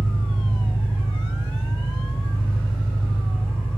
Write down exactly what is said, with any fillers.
(no speech)